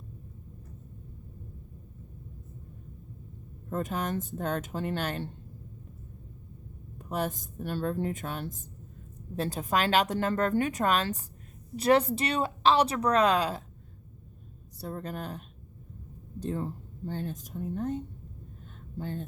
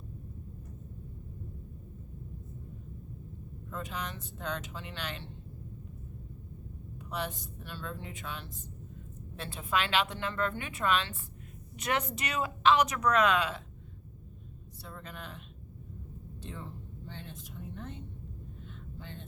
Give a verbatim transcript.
Protons, there are twenty-nine, plus the number of neutrons. Then to find out the number of neutrons, just do algebra. So we're going to do minus twenty-nine, minus